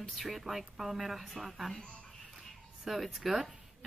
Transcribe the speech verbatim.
Street like Palmera Selatan. So it's good.